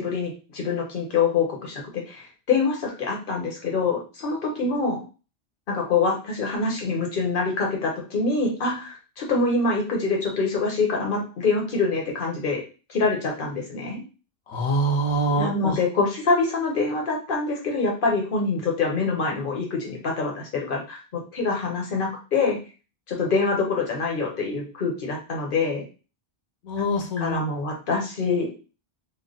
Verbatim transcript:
ぶりに自分の近況報告したくて、電話した時あったんですけど、その時も、なんかこう私が話に夢中になりかけた時に、あ、ちょっともう今育児でちょっと忙しいから、ま、電話切るねって感じで切られちゃったんですね。ああ、あ、なので、こう久々の電話だったんですけど、やっぱり本人にとっては目の前のもう育児にバタバタしてるから、もう手が離せなくて、ちょっと電話どころじゃないよっていう空気だったので、だまあ、そうからもう私、